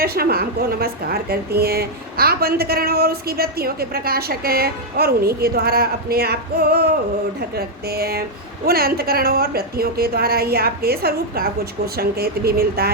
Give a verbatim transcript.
क्षमा को नमस्कार करती हैं। आप अंतकरण और उसकी वृत्तियों के प्रकाशक हैं और उन्हीं के द्वारा अपने आप को ढक रखते हैं। उन अंतकरण और वृत्तियों के द्वारा ही आपके स्वरूप का कुछ कुछ संकेत भी मिलता है।